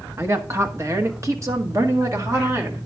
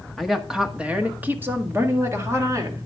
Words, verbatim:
I got caught there and it keeps on burning like a hot iron.